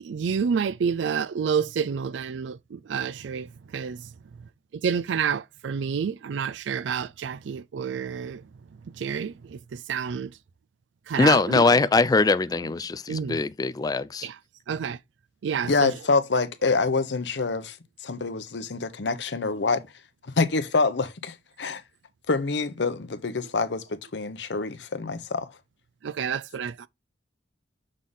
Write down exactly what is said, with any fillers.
You might be the low signal then, uh, Sharif, because it didn't cut out for me. I'm not sure about Jackie or Jerry, if the sound cut out. No, no, I I heard everything. It was just these Mhm. big, big lags. Yeah. Okay. Yeah. Yeah, So it felt like I I wasn't sure if somebody was losing their connection or what. Like it felt like for me the the biggest lag was between Sharif and myself. okay, that's what I thought.